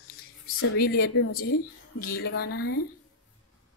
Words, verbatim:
सभी लेयर पे मुझे घी लगाना है।